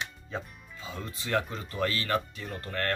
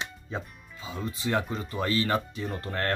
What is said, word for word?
やっぱ打つヤクルトはいいなっていうのとね、